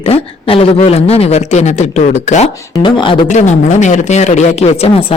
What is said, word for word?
നല്ലതുപോലെ ഒന്ന് നിവർത്തി അതിനകത്ത് ഇട്ട് കൊടുക്കുക. വീണ്ടും അതുപോലെ നമ്മൾ നേരത്തെ റെഡിയാക്കി വെച്ച മസാല